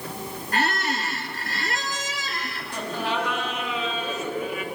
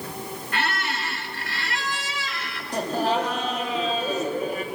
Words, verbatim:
(no speech)